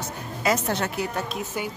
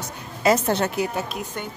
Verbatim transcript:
Esta jaqueta aqui, cento